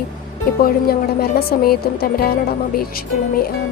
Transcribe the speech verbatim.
ഇപ്പോഴും ഞങ്ങളുടെ മരണസമയത്തും തമ്പുരാനോട് അപേക്ഷിക്കണമേ. ആമേൻ.